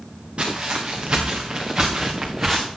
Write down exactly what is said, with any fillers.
(no speech)